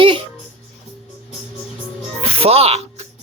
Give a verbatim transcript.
Fuck.